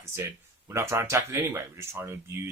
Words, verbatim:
I said, we're not trying to attack it anyway. We're just trying to abuse